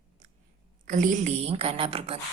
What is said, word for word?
Keliling karena berbentuk